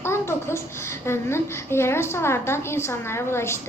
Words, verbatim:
on dokuz yararasalardan insanlara bulaştı.